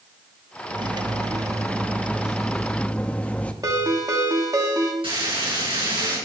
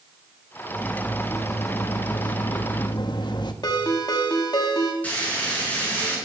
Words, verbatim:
(no speech)